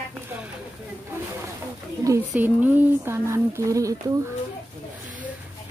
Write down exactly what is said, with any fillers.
Di sini kanan kiri itu